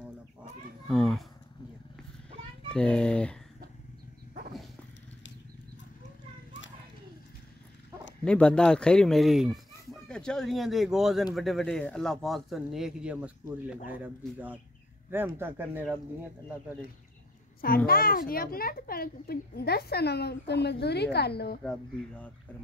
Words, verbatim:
हाँ ते नहीं बंदा खैरी मेरी चल रही दे गोजन बड़े बड़े अल्लाह पाक तो नेक जी मस्कूरी लगाए रब दी जात रहमत करने रब दी अल्लाह तारे साडा जी अपना तो दस ना मजदूरी कर लो रब दी जात।